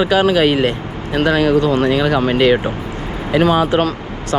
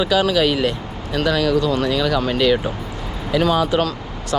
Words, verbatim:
സർക്കാരിന് കയ്യില്ലേ? എന്താണ് നിങ്ങൾക്ക് തോന്നുന്നത്? നിങ്ങൾ കമൻറ്റ് ചെയ്യട്ടോ. അതിന് മാത്രം